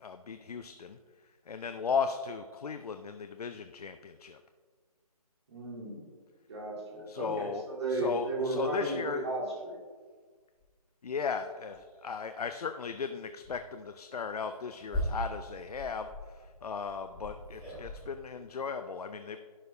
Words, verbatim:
uh, beat Houston, and then lost to Cleveland in the division championship. Mm, gotcha. So, okay, so, they, so, they were so this year, yeah, I, I certainly didn't expect them to start out this year as hot as they have, uh, but it's, it's been enjoyable. I mean, they